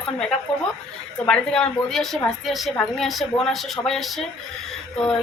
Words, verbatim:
এখন মেকআপ করবো। তো বাড়ি থেকে আমার বৌদি আসছে, ভাস্তি আসছে, ভাগ্নি আসছে, বোন আসছে, সবাই আসছে। তো